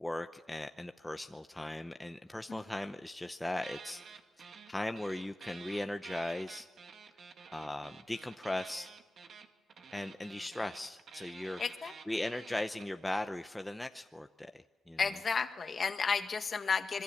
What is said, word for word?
work and, and the personal time. And, and personal time is just that. It's time where you can re-energize, um, decompress, and and de-stress. So you're Exactly. re-energizing your battery for the next workday, you know? Exactly. And I just am not getting